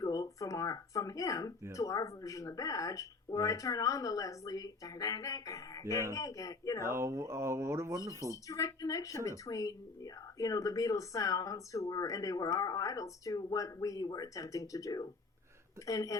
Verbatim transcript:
go from our from him yeah. to our version of the badge, where yeah. I turn on the Leslie, yeah. you know. Oh, oh, what a wonderful direct connection yeah. between you know the Beatles sounds, who were and they were our idols, to what we were attempting to do, and and